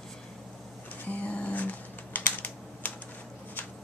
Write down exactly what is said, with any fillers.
And